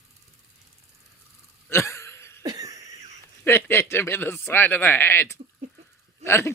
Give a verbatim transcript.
They hit him in the side of the head. And